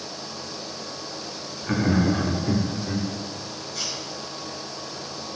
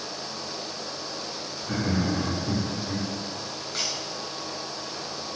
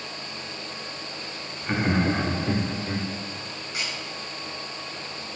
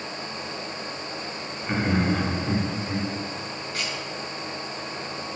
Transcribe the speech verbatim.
Mhm mhm mhm mhm.